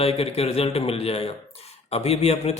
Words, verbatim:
करके रिजल्ट मिल जाएगा। अभी भी आपने